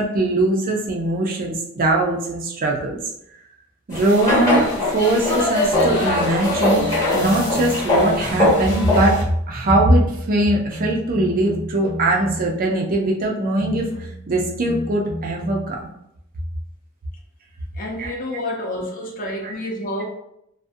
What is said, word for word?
loses emotions, doubts, and struggles. Drone forces us to imagine not just what happened, but how it fe- felt to live through uncertainty without knowing if rescue could ever come. And you know what also strike me is how